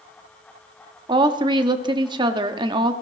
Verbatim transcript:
All three looked at each other, and all